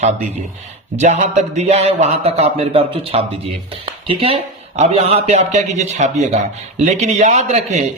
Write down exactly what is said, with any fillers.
आप दीजिए, जहां तक दिया है वहां तक आप मेरे प्यारे बच्चों छाप दीजिए। ठीक है, अब यहाँ पे आप क्या कीजिए, छापिएगा। लेकिन याद रखें